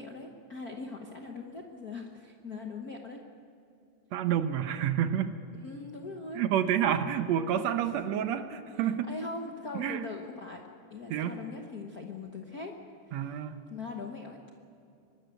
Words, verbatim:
Mẹo đấy, ai lại đi hỏi xã nào đông nhất bây giờ? Mà đố mẹo đấy. Xã Đông à? Ừ, đúng rồi. Ồ thế hả? Ủa có xã Đông thật luôn á? Ê không, sau từ từ không phải. Ý là xã nào đông nhất thì phải dùng một từ khác. À. Mà đố mẹo ấy.